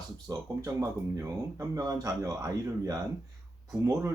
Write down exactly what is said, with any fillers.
가습서, 꼼짝마 금융, 현명한 자녀, 아이를 위한 부모를